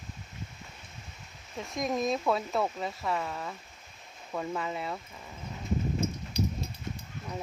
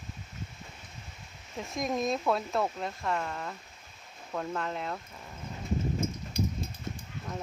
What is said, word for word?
แต่ซีกนี้ฝนตกนะคะฝนมาแล้วค่ะ